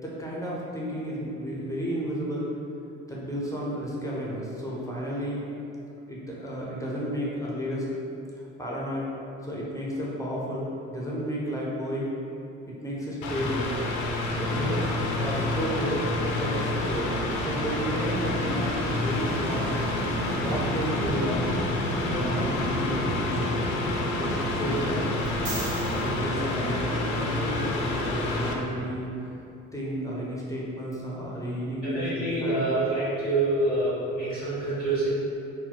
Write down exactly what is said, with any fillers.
The kind of thinking is ve- very invisible that builds on risk awareness. So finally, it uh, it doesn't make our leaders paranoid. So it makes them powerful. It doesn't make life boring. It makes it stable. So leaders are equal to the secure. So they remain human and very smart. Not just very loud, but also very visible. They should show that uh, there is a kind of any thing or any statements or any message Definitely, uh, I would like to uh, make some conclusion.